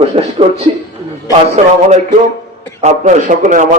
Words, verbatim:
শেষ করছি। আসসালামু আলাইকুম। আপনারা সকলে আমার